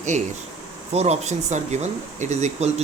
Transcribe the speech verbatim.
air. Four options are given. It is equal to